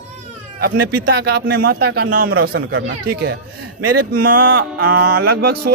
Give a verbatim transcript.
अपने पिता का, अपने माता का नाम रोशन करना, ठीक है। मेरे माँ लगभग